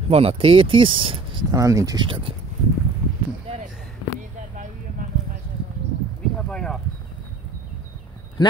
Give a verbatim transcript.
Van a Tétis, talán nincs is több. Mi a baja?